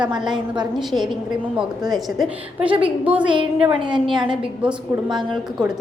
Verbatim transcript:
ഇഷ്ടമല്ല എന്ന് പറഞ്ഞ് ഷേവിങ് ക്രീമും മുഖത്ത് വെച്ചത്. പക്ഷേ ബിഗ് ബോസ് ഏഴിൻ്റെ പണി തന്നെയാണ് ബിഗ് ബോസ് കുടുംബാംഗങ്ങൾക്ക് കൊടുത്തത്.